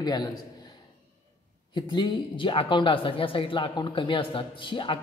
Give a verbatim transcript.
balance इथली जी account असतात ह्या साईडला अकाउंट कमी असतात ही